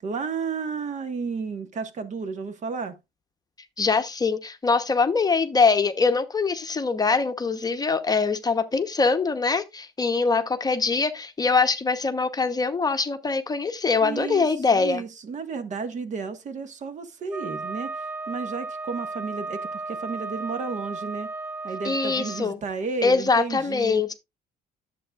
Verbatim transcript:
lá em Cascadura, já ouviu falar? Já sim. Nossa, eu amei a ideia. Eu não conheço esse lugar, inclusive eu, é, eu estava pensando, né, em ir lá qualquer dia, e eu acho que vai ser uma ocasião ótima para ir conhecer. Eu adorei a Isso, ideia. isso. Na verdade, o ideal seria só você e ele, né? Mas já que como a família, é que porque a família dele mora longe, né? Aí deve estar vindo Isso, visitar ele, entendi. exatamente.